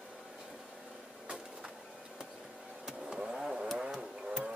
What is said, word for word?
(no speech)